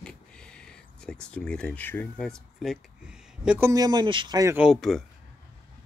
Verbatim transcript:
Zeigst du mir deinen schönen weißen Fleck? Ja, komm her, meine Schreiraupe.